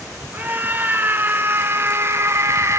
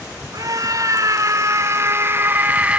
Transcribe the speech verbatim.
(no speech)